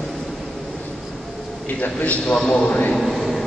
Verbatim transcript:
E da questo amore